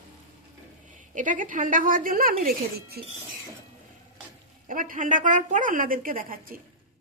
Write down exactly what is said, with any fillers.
এটাকে ঠান্ডা হওয়ার জন্য আমি রেখে দিচ্ছি। এবার ঠান্ডা করার পর আপনাদেরকে দেখাচ্ছি।